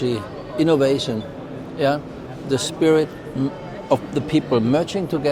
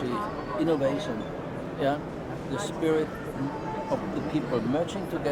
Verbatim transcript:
innovation, yeah, the spirit of the people merging together.